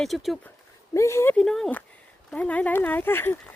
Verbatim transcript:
ชุบๆนี่พี่น้องหลายๆหลายๆค่ะ